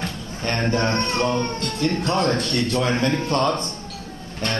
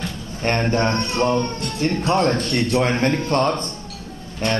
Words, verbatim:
And uh, well, in college, she joined many clubs.